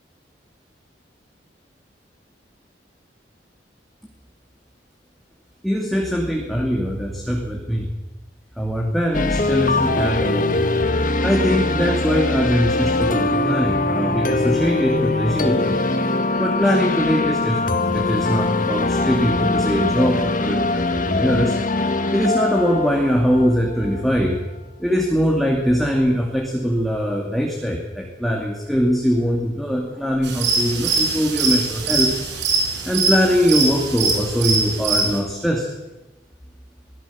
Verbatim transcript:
You said something earlier that stuck with me. How our parents tell us to carry everything. I think that's why our generation struggle with planning. Uh, we associate it with rigidity. But planning today is different. It is not about sticking to the same job for twenty-five years. It is not about buying a house at twenty-five. It is more like designing a flexible uh, lifestyle, like planning skills you want to learn, planning how to you know, improve your mental health, and planning your workflow so you are not stressed.